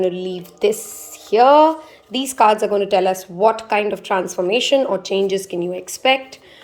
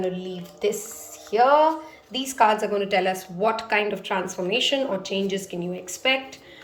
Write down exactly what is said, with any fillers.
going to leave this here. These cards are going to tell us what kind of transformation or changes can you expect.